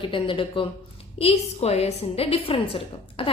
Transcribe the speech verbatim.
കിട്ടുന്നെടുക്കും ഈ സ്ക്വയേഴ്സിന്റെ ഡിഫറൻസ് എടുക്കും.